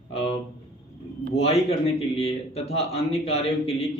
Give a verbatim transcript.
बुआई करने के लिए तथा अन्य कार्यों के लिए